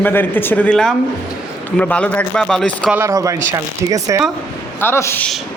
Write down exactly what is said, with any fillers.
জিম্মেদারিতে ছেড়ে দিলাম, তোমরা ভালো থাকবা, ভালো স্কলার হবা ইনশাআল্লাহ, ঠিক আছে? আরশ